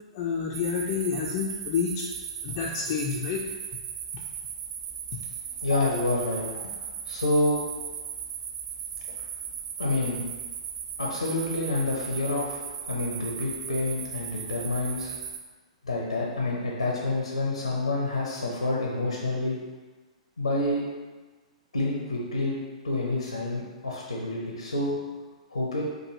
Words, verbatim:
uh, reality hasn't reached that stage, right? Yeah, you are right. So, I mean, absolutely, and the fear of, I mean, repeat pain and determines the atta- I mean, attachments when someone has suffered emotionally by cling quickly to any sign of stability. So, hoping